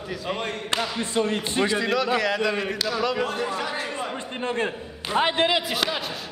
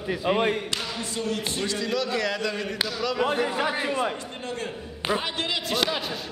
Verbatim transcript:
Ой, kakvi su ovi cigani. Pušti noge, Adam, vidi da problem. Ajde reci, šta ćeš?